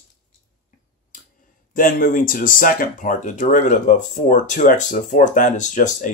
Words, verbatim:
Then moving to the second part, the derivative of four, two x to the fourth, that is just a